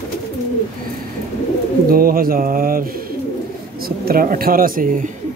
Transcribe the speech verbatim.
दो हज़ार सत्रह अठारह से ये